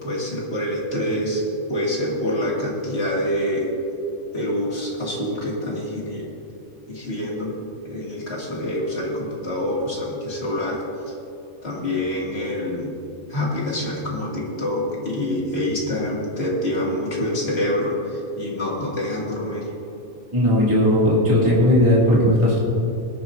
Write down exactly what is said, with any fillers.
Puede ser por el estrés, puede ser por la cantidad de, de luz azul que están ingiri- ingiriendo, en el caso de usar el computador, usar cualquier celular. También el, las aplicaciones como TikTok y, e Instagram te activan mucho el cerebro y no, no te dejan dormir. No, yo, yo tengo idea de por qué me pasó.